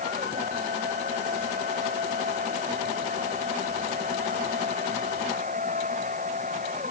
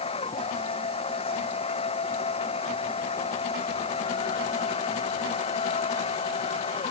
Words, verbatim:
(no speech)